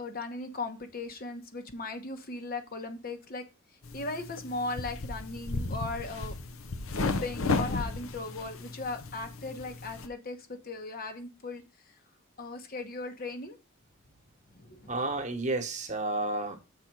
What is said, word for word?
uh, done any competitions which might you feel like Olympics, like even if a small like running or uh, skipping or having throw ball, which you have acted like athletics with you, you're having full uh, schedule training? Uh, yes. Uh,